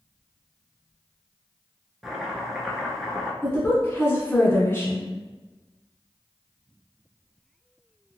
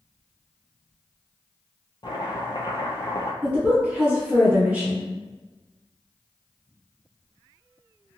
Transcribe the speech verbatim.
But the book has a further mission.